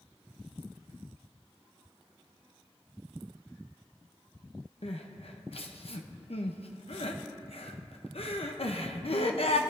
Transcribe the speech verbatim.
(no speech)